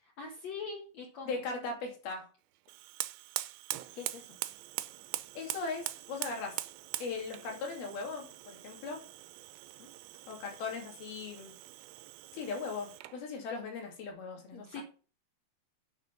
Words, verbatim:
Ah, sí. ¿Y cómo? De cartapesta. ¿Qué es eso? Eso es, vos agarrás eh, los cartones de huevo, por ejemplo, o cartones así, sí, de huevo. No sé si ya los venden así los huevos en esos. Sí.